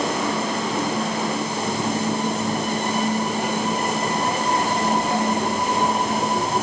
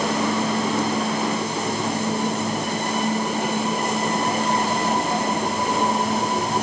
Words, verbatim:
(no speech)